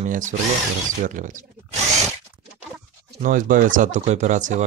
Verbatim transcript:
менять сверло и рассверливать. Но избавиться от такой операции